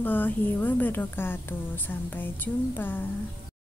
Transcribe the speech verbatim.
warahmatullahi wabarakatuh. Sampai jumpa.